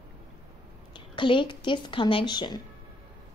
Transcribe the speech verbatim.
Click this connection.